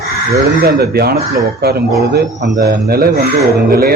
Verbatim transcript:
எழுந்து அந்த தியானத்தில் உட்காரும் பொழுது அந்த நிலை வந்து ஒரு நிலைய